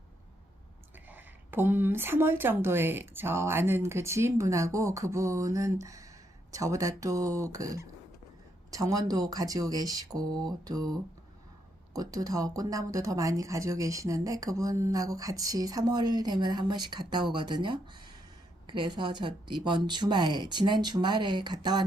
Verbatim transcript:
봄 삼월 정도에 저 아는 그 지인분하고, 그분은 저보다 또 그 정원도 가지고 계시고 또 꽃도 더 꽃나무도 더 많이 가지고 계시는데, 그분하고 같이 삼월 되면 한 번씩 갔다 오거든요. 그래서 저 이번 주말 지난 주말에 갔다 왔는데